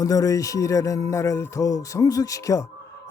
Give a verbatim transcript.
오늘의 시일에는 나를 더욱 성숙시켜